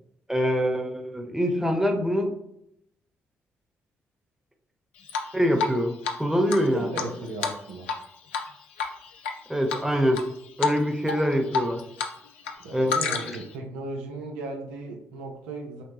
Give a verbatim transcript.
Ee, insanlar bunu şey yapıyor, kullanıyor yani. Evet, aynen. Öyle bir şeyler yapıyorlar. Evet. Teknolojinin geldiği noktayı